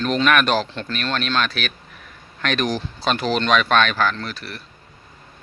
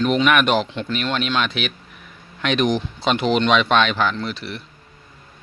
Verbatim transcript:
วงหน้าดอกหกนิ้วอันนี้มาเทสให้ดูคอนโทรล Wi-Fi ผ่านมือถือ